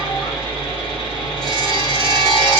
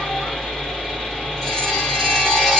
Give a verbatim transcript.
(no speech)